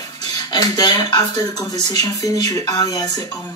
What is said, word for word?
And then after the conversation finished with Ali, I said, oh